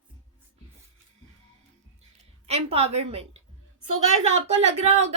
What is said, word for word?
Empowerment. So guys आपको लग रहा होगा